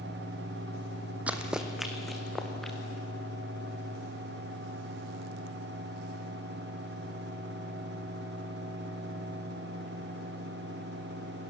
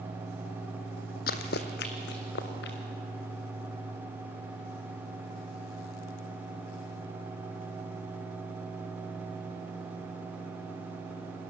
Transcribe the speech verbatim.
(no speech)